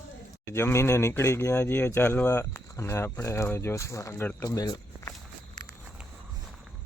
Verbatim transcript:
જમીને નીકળી ગયા છીએ ચાલવા, અને આપણે હવે જોશું આગળ તબેલો.